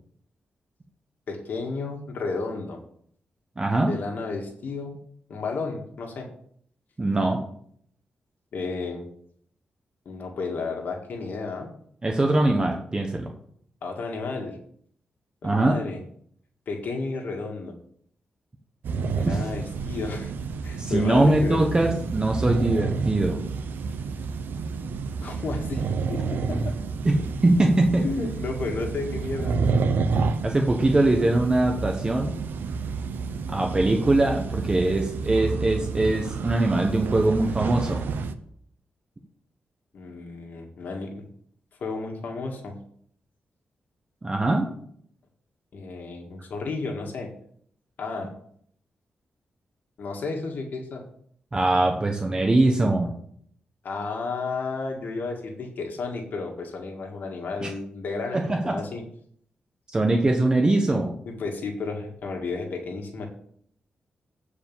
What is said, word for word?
Pequeño, redondo, de Ajá. lana vestido, un balón, no sé. No. Eh, no, pues la verdad que ni idea. ¿Ah? Es otro animal, piénselo. A otro animal, la Ajá. madre, pequeño y redondo, de lana vestido, Si pues no me madre, tocas, no soy divertido. ¿cómo así? No, pues no sé qué mierda. Hace poquito le hicieron una adaptación a película porque es, es, es, es un animal de un juego muy famoso. Mm, Nani fue muy famoso. Ajá. Eh, un zorrillo, no sé. Ah, no sé, eso sí que está. Ah, pues un erizo. Ah, yo iba a decir que Sonic, pero pues Sonic no es un animal de granja, o sea, así. Sonic es un erizo. Y pues sí, pero se me olvidé de pequeñísima.